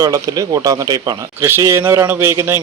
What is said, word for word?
വെള്ളത്തിൽ കൂട്ടാവുന്ന ടൈപ്പാണ്. കൃഷി ചെയ്യുന്നവരാണ് ഉപയോഗിക്കുന്നത്